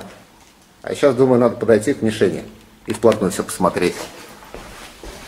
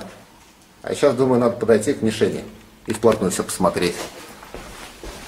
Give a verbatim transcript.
А сейчас, думаю, надо подойти к мишени и вплотную все посмотреть.